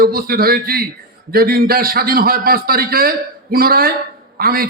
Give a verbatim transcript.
উপস্থিত হয়েছি। যেদিন দেশ স্বাধীন হয় পাঁচ তারিখে পুনরায় আমি